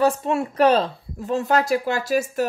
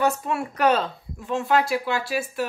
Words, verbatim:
Vă spun că vom face cu acest